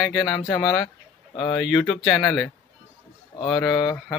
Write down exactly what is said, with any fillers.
के नाम से हमारा यूट्यूब चैनल है और हम